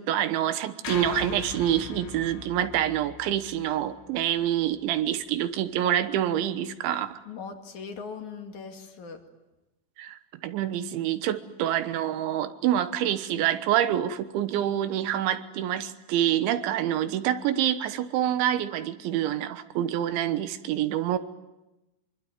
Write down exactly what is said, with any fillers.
とあのさっきの話に引き続きまたあの彼氏の悩みなんですけど聞いてもらってもいいですか？もちろんです。あのですね、ちょっとあの、今彼氏がとある副業にハマってまして、なんかあの、自宅でパソコンがあればできるような副業なんですけれども、